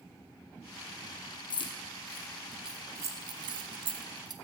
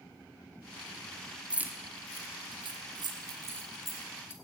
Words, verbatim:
(no speech)